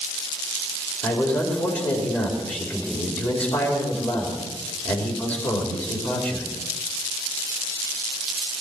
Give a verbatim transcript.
I was unfortunate enough, she continued, to inspire him with love, and he postponed his departure.